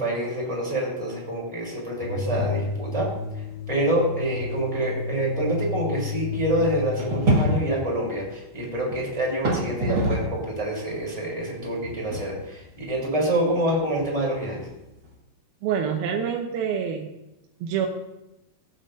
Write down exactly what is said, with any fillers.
país de conocer, entonces como que siempre tengo esa disputa, pero eh, como que eh, actualmente como que sí quiero desde hace muchos años ir a Colombia y espero que este año o el siguiente ya pueda completar ese, ese, ese tour que quiero hacer. Y en tu caso, ¿cómo vas con el tema de los viajes? Bueno, realmente yo